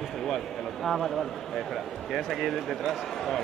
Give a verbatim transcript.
Igual, el otro. Ah, vale, vale. Eh, espera, ¿tienes aquí detrás? No,